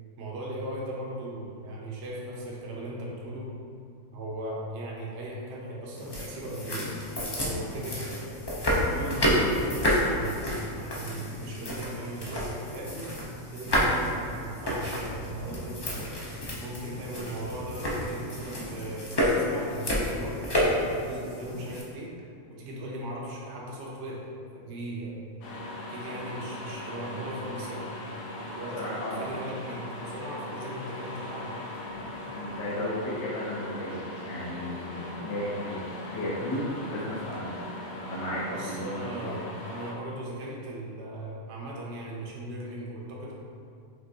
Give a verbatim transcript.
موضوع الاي اي ده برضو يعني شايف نفس الكلام اللي انت بتقوله. هو يعني ايا كان هيأثر تأثيره قد ايه، بس هو كده كده كل ما هو بيأثر مش بنقدر نقول حياتي ممكن تعمل الموضوع ده مش عارف ايه، وتيجي تقول لي معرفش حتى سوفت وير. دي دي يعني مش مش هو موضوع خالص يعني. هو عارفين يقول لك من بسرعه في لازم Saya tahu pikirkan dan dia ini menarik انا برضه ذاكرت ال- عامة يعني الماشين ليرنينج والتوبيك